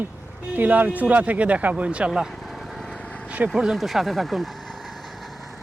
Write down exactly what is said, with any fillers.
Tiller চূড়া থেকে দেখাবো ইনশাল্লাহ। সে পর্যন্ত সাথে থাকুন।